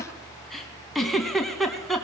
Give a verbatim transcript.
(no speech)